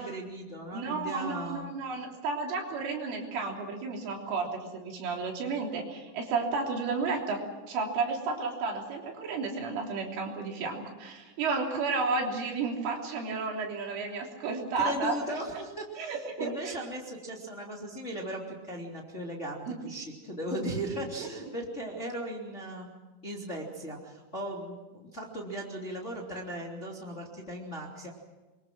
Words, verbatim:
aggredito, no? No, no, no, no, stava già correndo nel campo perché io mi sono accorta che si avvicinava velocemente, è saltato giù dal muretto, ci ha attraversato la strada sempre correndo e se n'è andato nel campo di fianco. Io ancora oggi rinfaccio a mia nonna di non avermi ascoltata. Invece a me è successa una cosa simile, però più carina, più elegante, più chic, devo dire, perché ero in, in Svezia, ho fatto un viaggio di lavoro tremendo, sono partita in macchina,